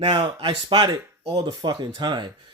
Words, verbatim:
Now, I spot it all the fucking time.